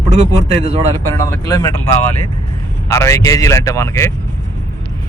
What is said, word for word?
ఇప్పుడు పూర్తయితే చూడాలి, పన్నెండు వందల కిలోమీటర్లు రావాలి, అరవై కేజీలు అంటే మనకి